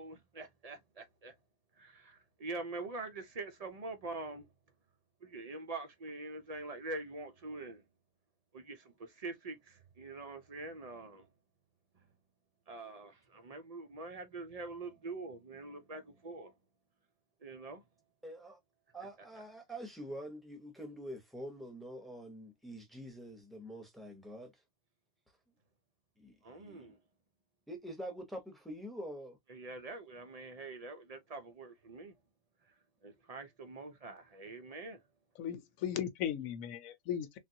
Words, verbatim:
Yeah, man, we gotta just set something up. Um, we can inbox me anything like that you want to, and we get some specifics. You know what I'm saying? Uh, uh, I maybe we might have to have a little duel, man, a little back and forth. You know? Yeah, I, I, I, as you want, you, you can do a formal note on is Jesus the Most High God? Y- Mm. y- Is that a good topic for you, or Yeah, that would. I mean, hey, that that type of works for me. It's Christ the Most High. Amen. Please, please ping me, man. Please ping.